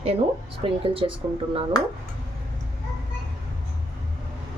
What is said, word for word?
నేను స్ప్రింకిల్ చేసుకుంటున్నాను.